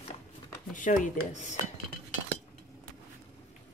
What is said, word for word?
Let me show you this.